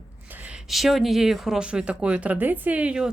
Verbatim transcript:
Ще однією хорошою такою традицією